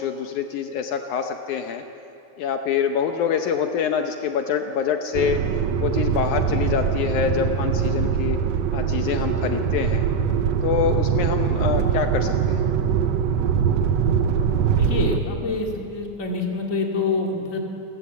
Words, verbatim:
जो दूसरी चीज़ ऐसा खा सकते हैं, या फिर बहुत लोग ऐसे होते हैं ना जिसके बजट बजट से वो चीज़ बाहर चली जाती है जब अन सीजन की चीज़ें हम खरीदते हैं, तो उसमें हम आ, क्या कर सकते हैं? देखिए, आपने इस कंडीशन में तो ये तो